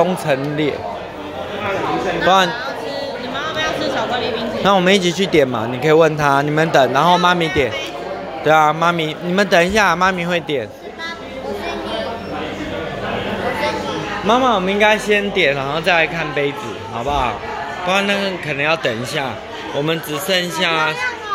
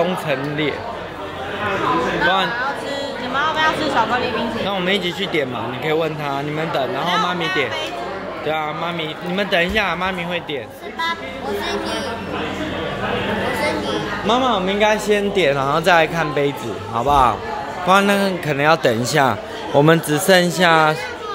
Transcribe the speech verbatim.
东城列，不然你们要不要吃巧克力冰淇淋？那我们一起去点嘛，你可以问他，你们等，然后妈咪点。对啊，妈咪，你们等一下，妈咪会点。妈妈，我们应该先点，然后再来看杯子，好不好？不然那个可能要等一下，我们只剩下。